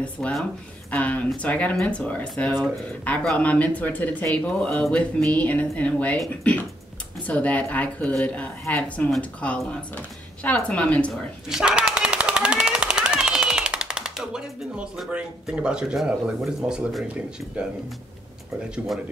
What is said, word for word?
as well. Um, so I got a mentor. So I brought my mentor to the table uh, with me in a, in a way so that I could uh, have someone to call on. So shout out to my mentor. Shout out mentors! So what has been the most liberating thing about your job? Like, what is the most liberating thing that you've done or that you want to do?